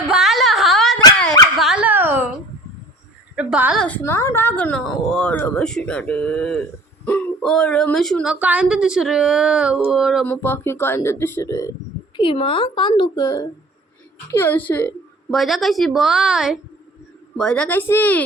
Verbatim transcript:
ভালো হাওয়া দেয়, ভালো ভালো শোনা ডাকে না। ও রমে শোনা রে, ও রমে শোনা কান্দে দিছে রে, ও রমে পাখি কান্দে দিছে রে। কি মা কান্দুকে কি হয়েছে? ভয় দেখাইছি, ভয় ভয় দেখাইছি।